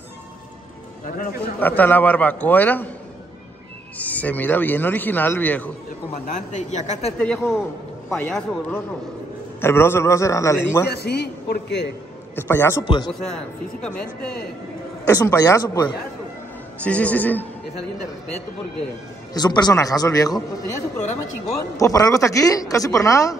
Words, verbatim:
Hasta la barbacoa era. Se mira bien original, viejo. El comandante. Y acá está este viejo payaso, el broso. El broso, el broso era la Le lengua. Dije así porque... Es payaso, pues. O sea, físicamente... Es un payaso, pues. Payaso. Sí, sí, sí, sí. Es alguien de respeto porque... Es un personajazo el viejo. Pues tenía su programa chingón. Pues por algo está aquí, casi sí. por nada.